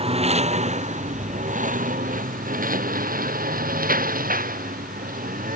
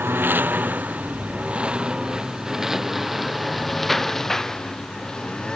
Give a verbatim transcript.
(no speech)